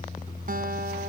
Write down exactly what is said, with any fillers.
(no speech)